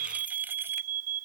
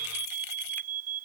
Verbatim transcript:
(no speech)